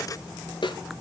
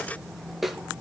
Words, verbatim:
(no speech)